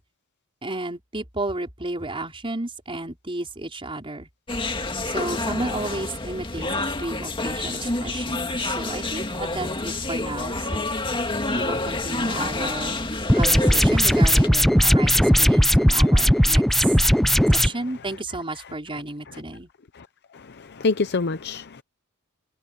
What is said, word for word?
and people replay reactions and tease each other. So someone always imitates a stream of facial expressions. So I think uh, that's it for now. So we will continue our conversation regarding with our experience in our next session. Thank you so much for joining me today. Thank you so much.